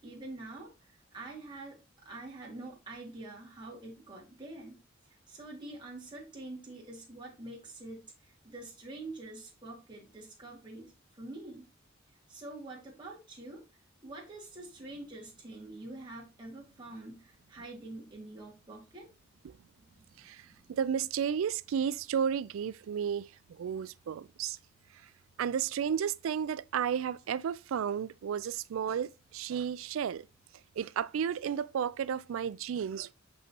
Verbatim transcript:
Even now, I had I had no idea how it got there. So the uncertainty is what makes it the strangest pocket discovery for me. So what about you? What is the strangest thing you have ever found hiding in your pocket? The mysterious key story gave me goosebumps. And the strangest thing that I have ever found was a small she shell. It appeared in the pocket of my jeans